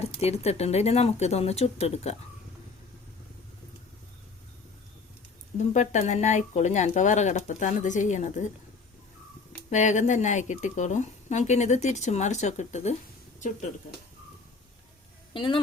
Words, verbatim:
എടുത്തിട്ടുണ്ട്. ഇനി നമുക്കിതൊന്ന് ചുട്ടെടുക്കാം. ഇതും പെട്ടെന്ന് തന്നെ ആയിക്കോളും. ഞാനിപ്പോൾ വിറകടപ്പത്താണ് ഇത് ചെയ്യണത്. വേഗം തന്നെ ആയി കിട്ടിക്കോളും. നമുക്കിനി ഇത് തിരിച്ചും മറിച്ചൊക്കെ ഇട്ടത് ചുട്ടെടുക്കാം. ഇനി